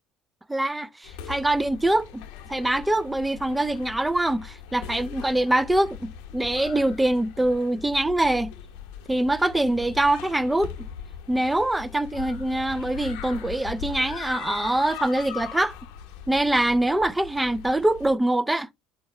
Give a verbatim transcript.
là phải gọi điện trước, phải báo trước, bởi vì phòng giao dịch nhỏ đúng không, là phải gọi điện báo trước để điều tiền từ chi nhánh về thì mới có tiền để cho khách hàng rút. Nếu trong bởi vì tồn quỹ ở chi nhánh ở phòng giao dịch là thấp, nên là nếu mà khách hàng tới rút đột ngột á